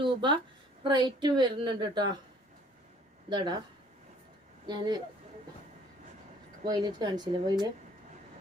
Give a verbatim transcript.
രൂപ റേറ്റും വരുന്നുണ്ട് കേട്ടോ. ഇതാടാ ഞാൻ വൈലറ്റ് കാണിച്ചില്ല. വൈല്